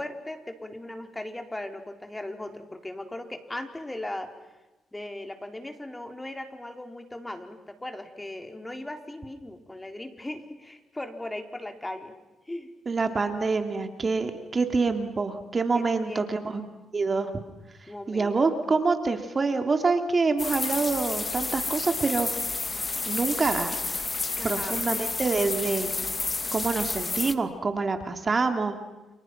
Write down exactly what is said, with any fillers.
fuerte, te pones una mascarilla para no contagiar a los otros, porque yo me acuerdo que antes de la, de la pandemia eso no, no era como algo muy tomado, ¿no? ¿Te acuerdas? Que uno iba así mismo, con la gripe, por, por ahí por la calle. La pandemia, qué, qué tiempo, qué Qué momento que tiempo, hemos vivido. ¿Y a momento. vos cómo te fue? Vos sabés que hemos hablado tantas cosas, pero nunca Ajá. profundamente desde cómo nos sentimos, cómo la pasamos.